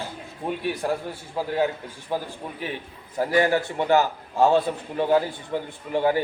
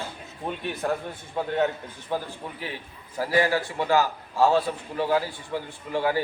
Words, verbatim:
స్కూల్కి సరస్వతి శిశుమందిర్ గారి శిశుమందిర్ స్కూల్కి సంజయ్ అన్న వచ్చి మొన్న ఆవాసం స్కూల్లో కానీ శిశుమందిర్ స్కూల్లో కానీ